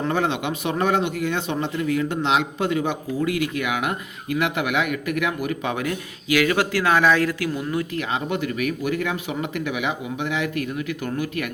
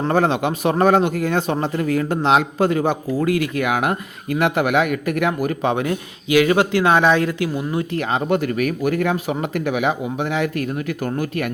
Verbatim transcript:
സ്വർണ്ണവില നോക്കാം. സ്വർണ്ണവില നോക്കിക്കഴിഞ്ഞാൽ സ്വർണ്ണത്തിന് വീണ്ടും നാൽപ്പത് രൂപ കൂടിയിരിക്കുകയാണ്. ഇന്നത്തെ വില എട്ട് ഗ്രാം ഒരു പവന് എഴുപത്തി നാലായിരത്തി മുന്നൂറ്റി അറുപത് രൂപയും ഒരു ഗ്രാം സ്വർണ്ണത്തിൻ്റെ വില ഒമ്പതിനായിരത്തി ഇരുന്നൂറ്റി തൊണ്ണൂറ്റി